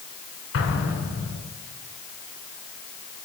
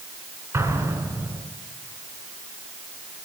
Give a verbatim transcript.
(no speech)